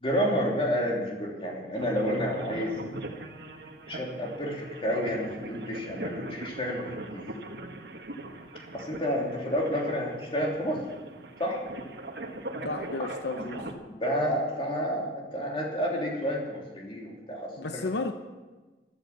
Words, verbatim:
جرامر بقى مش ب... يعني انا لو انا عايز مش هبقى بيرفكت قوي يعني في الانجليش، يعني ما كنتش بشتغل في الانجليزي. اصل انت انت في الاول وفي الاخر هتشتغل في مصر صح؟ صح كده اشتغل في مصر. ف- فهتقابل ايه كلاينت مصريين وبتاع، اصل بس انت برضه